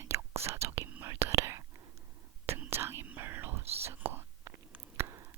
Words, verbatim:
역사적 인물들을 등장인물로 쓰고